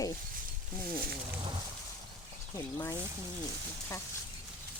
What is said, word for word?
นี่เห็นไหมนี่นะคะ